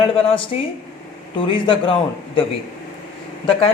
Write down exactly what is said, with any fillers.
velocity to reach the ground the v. The